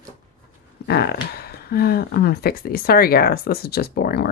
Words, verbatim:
Uh, uh, I'm going to fix these. Sorry, guys. This is just boring work.